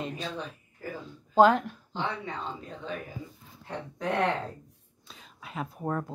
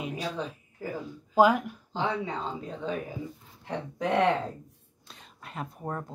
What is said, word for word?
the other end. What? I now on the other end have bags. I have horrible